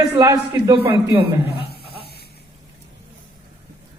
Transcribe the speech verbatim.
Last की दो पंक्तियों में है।